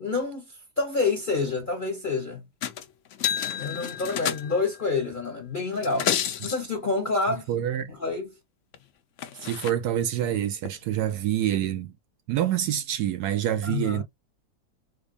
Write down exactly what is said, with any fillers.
Não, talvez seja, talvez seja. Eu não tô lembrando. Dois coelhos, o nome é bem legal. Você assistiu Se Conclave? for, Conclave? se for, talvez seja esse. Acho que eu já vi ele. Não assisti, mas já vi ele. Aham.